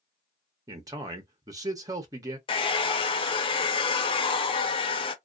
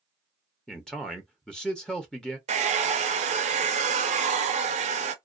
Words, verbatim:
In time, the Cid's health began